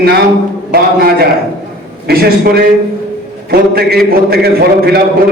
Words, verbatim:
নাম বাদ না যায়, বিশেষ করে প্রত্যেকেই প্রত্যেকের ফর্ম ফিল আপ